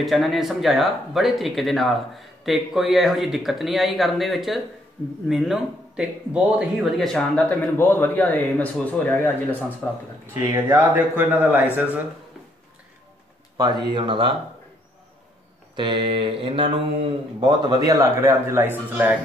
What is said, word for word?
Channel ने समझाया बड़े तरीके दे नाल ते कोई इहो जी दिक्कत नहीं आई करन दे विच मैनू ते बहुत ही वधिया शानदार ते मैनू बहुत वधिया महसूस हो रहा है अज लाइसेंस प्राप्त करके। ठीक है जी, आ देखो इन्हां दा लाइसेंस भाजी उन्हां दा ते इन्हां नूं बहुत वधिया लग रहा अज लाइसेंस लै